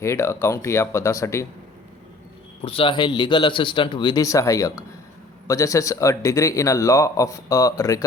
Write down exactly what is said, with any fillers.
Head account या पदासाठी. पुढचं आहे लिगल असिस्टंट विधी सहाय्यक. possesses a degree in a law of a